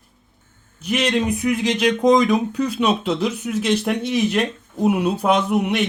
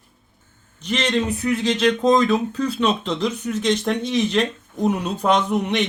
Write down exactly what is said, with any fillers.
Ciğerimi süzgece koydum. Püf noktadır. Süzgeçten iyice ununu, fazla ununu